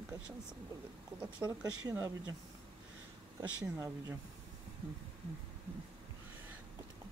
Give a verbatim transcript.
Kaşınsın böyle. Kulaklara kaşıyın abicim. Kaşıyın abicim.